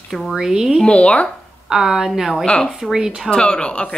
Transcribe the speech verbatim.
three. More? Uh, no, I oh. think three total. Total, okay.